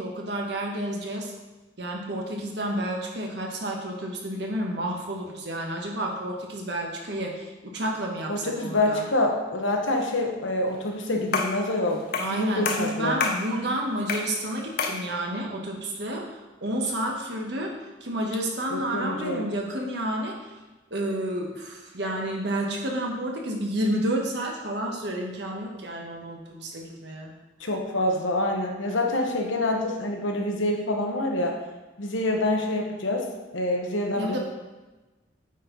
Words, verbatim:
O kadar yer gezeceğiz. Yani Portekiz'den Belçika'ya kaç saat otobüsle bilemiyorum, mahvoluruz yani. Acaba Portekiz Belçika'ya uçakla mı yapsak? Portekiz Belçika zaten şey e, otobüse gidilmez o yol. Aynen. Ben buradan Macaristan'a gittim yani otobüsle. on saat sürdü ki Macaristan'la aram benim yakın yani. Ee, yani Belçika'dan Portekiz bir yirmi dört saat falan sürer, imkanı yok yani onun otobüsle gitmeye. Çok fazla aynen. Ya zaten şey genelde hani böyle vizeyi falan var ya, Vizeyir'den şey yapacağız. E, Vizeyir'den...